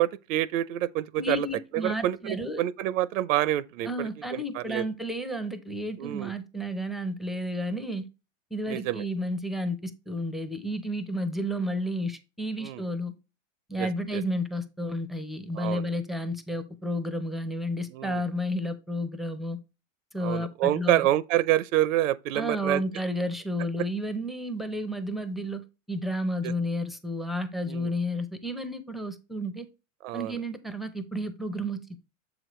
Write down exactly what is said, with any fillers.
కాబట్టి క్రియేటివిటీ కూడా కొంచెం కొంచెం అట్లా క్రియేటివిటీ తగ్గినా కూడా కొన్ని కొన్ని మార్చారు. కొన్ని కొన్ని మాత్రం బానే ఉంటున్నాయి. ఆ! ఇప్పటికి కానీ కొన్ని పర్లేదు. ఇప్పుడంత లేదు. అంత క్రియేటివ్ హ్మ్. మార్చినా గాని అంత లేదు గానీ, ఇదివరకి నిజమే. మంచిగా అనిపిస్తూ ఉండేది. ఈటి వీటి మధ్యలో మళ్ళీ ష్ టీవీ హ్మ్. షోలు, యెస్. యెస్. అడ్వర్‌టైజ్‌మెంట్‌లొస్తూ ఉంటాయి. భలే అవును. భలే ఛాన్స్‌లే ఒక ప్రోగ్రామ్ గానివ్వండి, హ్మ్. స్టార్ మహిళ ప్రోగ్రాము. సో, అవును. అప్పట్లో ఓంకార్, ఓంకార్ గారి షో గూడా ఆ! పిల్లమర్రి రాజు గారు. ఓంకార్ గారి షోలు ఇవన్నీ భలే మధ్య మధ్యలో ఈ డ్రామా యెస్. జూనియర్సు, ఆట హ్మ్. జూనియర్స్ ఇవన్నీ కూడా వస్తూ ఉంటే అవును. మనకేంటంటే తర్వాత ఎప్పుడు ఏ ప్రోగ్రామ్ వచ్చిద్ది